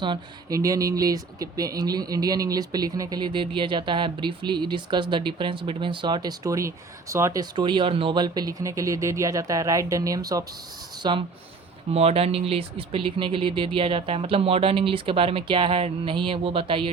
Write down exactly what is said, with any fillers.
Introduction, Indian English पे Indian English पे लिखने के लिए दे दिया जाता है। Briefly discuss the difference between short story, short story और नोवेल पे लिखने के लिए दे दिया जाता है। Right the names of some modern English, इस पे लिखने के लिए दे दिया जाता है। मतलब मॉडर्न इंग्लिश के बारे में क्या है नहीं है वो बताइए।